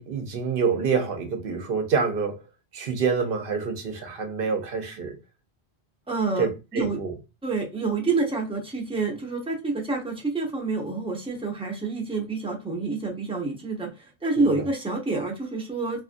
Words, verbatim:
已经有列好一个比如说价格区间了吗？还是说其实还没有开始这呃，有这一步？对，有一定的价格区间，就是说在这个价格区间方面，我和我先生还是意见比较统一、意见比较一致的。但是有一个嗯。小点啊，就是说